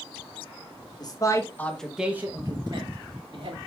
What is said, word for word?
despite objurgation and contempt, and had